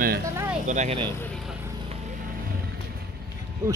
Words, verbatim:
ตัวได้แค่ไหนอุ้ย